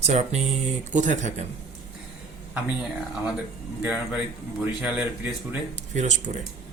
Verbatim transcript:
Sir আপনি কোথায় থাকেন? আমি আমাদের গ্রামের বাড়ি বরিশালের ফিরোজপুরে। ফিরোজপুরে